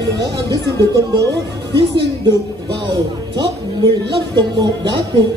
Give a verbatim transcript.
Anh thí sinh được công bố, thí sinh được vào top mười lăm cộng một đã cùng